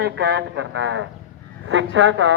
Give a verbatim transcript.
कैद करना है। शिक्षा का